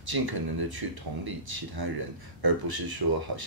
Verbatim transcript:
尽可能的去同理其他人，而不是说好像